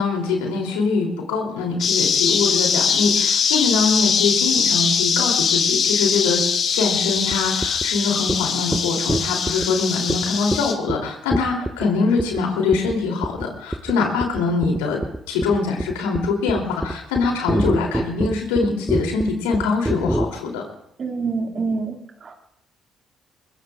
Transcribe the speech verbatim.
当你自己的内驱力不够，那你可以去物质的奖励。过程当中呢，其实心理上去告诉自己，其实这个健身它是一个很缓慢的过程，它不是说立马就能看到效果的，但它肯定是起码会对身体好的。就哪怕可能你的体重暂时看不出变化，但它长久来看，一定是对你自己的身体健康是有好处的。嗯嗯。